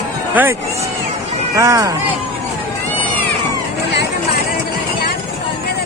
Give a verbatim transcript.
हा